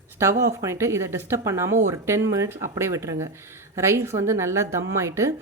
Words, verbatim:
Stove off பண்ணிவிட்டு இதை disturb பண்ணாமல் ஒரு டென் மினிட்ஸ் அப்படியே விட்டுருங்க. ரைஸ் வந்து நல்லா தம் ஆகிட்டு